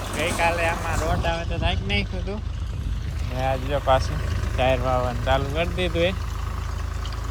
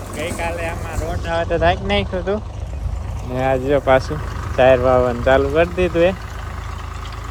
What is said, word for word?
ગઈકાલે આમાં રોટ આવે તો રાખી નાખ્યું હતું ને આજે પાછું ટાયર વાવવાનું ચાલુ કરી દીધું એ